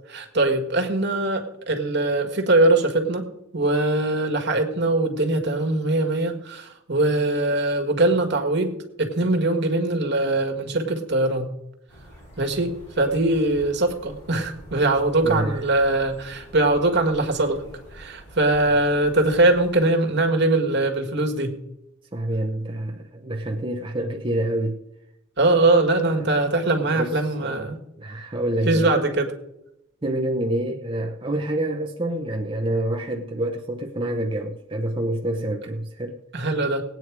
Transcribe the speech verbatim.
طيب احنا ال... في طيارة شافتنا ولحقتنا والدنيا تمام مية مية و... وجالنا تعويض اتنين مليون جنيه من ال... من شركة الطيران. ماشي، فدي صفقة. بيعوضوك عن ال... بيعوضوك عن اللي حصل لك. فتتخيل ممكن نعمل نعمل ايه بال... بالفلوس دي؟ صاحبي يعني انت دخلتني في احلام كتيرة قوي. اه اه، لا لا، انت هتحلم معايا احلام. بص، آه، هقول لك مفيش بعد دلوقتي. كده. اتنين مليون جنيه، أنا أول حاجة أصلا يعني أنا واحد دلوقتي خاطب، فأنا عايز أتجوز، عايز أخلص نفسي وأتجوز. حلو. حلو ده.